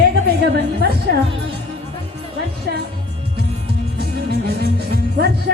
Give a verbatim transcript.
ಬೇಗ ಬೇಗ ಬನ್ನಿ. ವರ್ಷ ವರ್ಷ ವರ್ಷ